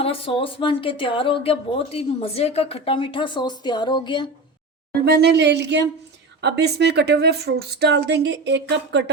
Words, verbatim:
हमारा सॉस बन के तैयार हो गया। बहुत ही मज़े का खट्टा मीठा सॉस तैयार हो गया। मैंने ले लिया। अब इसमें कटे हुए फ्रूट्स डाल देंगे। एक कप कटा